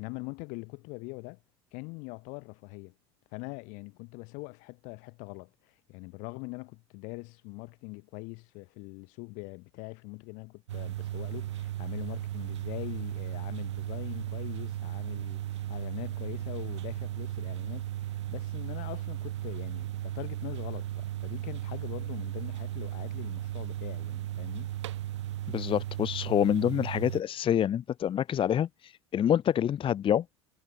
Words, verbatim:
انما المنتج اللي كنت ببيعه ده كان يعتبر رفاهيه. فانا يعني كنت بسوق في حته في حته غلط. يعني بالرغم ان انا كنت دارس ماركتنج كويس في في السوق ب- بتاعي في المنتج اللي انا كنت بسوق له، اعمل له ماركتنج ازاي، آه، عامل ديزاين كويس، عامل اعلانات كويسه ودافع فلوس الاعلانات، بس ان انا اصلا كنت يعني بتارجت ناس غلط. ف- فدي كانت حاجه برضو من ضمن الحاجات اللي وقعت لي المشروع بتاعي، يعني فاهمني. بالظبط. بص، هو من ضمن الحاجات الاساسيه ان انت تبقى مركز عليها المنتج اللي انت هتبيعه.